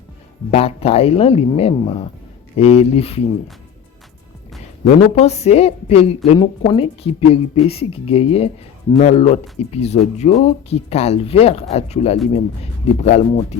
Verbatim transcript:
bataille là lui-même et li fini. Mais nous pensons, nous connaissons qui péripétie qui gagne dans l'autre épisode qui calvaire à tout là lui-même de pral monter